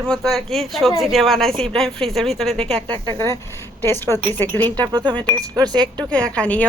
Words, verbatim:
মতো আর কি সবজি দিয়ে বানাইছি। ইব্রাহিম ফ্রিজের ভিতরে দেখে একটা একটা করে টেস্ট করতেছে। গ্রিনটা প্রথমে টেস্ট করছে, একটু খেয়ে খানি